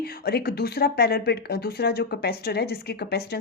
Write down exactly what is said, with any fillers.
और एक दूसरा पैरेलल पे दूसरा जो कैपेसिटर है जिसकी कैपेसिटेंस